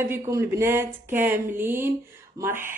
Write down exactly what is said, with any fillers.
بكم البنات كاملين، مرحبا